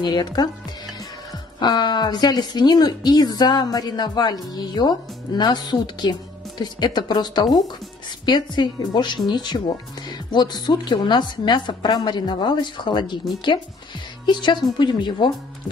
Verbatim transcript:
нередко. Взяли свинину и замариновали ее на сутки. То есть это просто лук, специи и больше ничего. Вот сутки у нас мясо промариновалось в холодильнике. И сейчас мы будем его